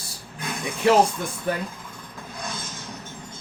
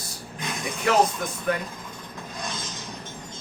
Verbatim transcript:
It kills this thing.